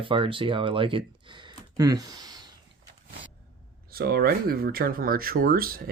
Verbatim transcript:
fire to see how I like it. Hmm. So alrighty, we've returned from our chores,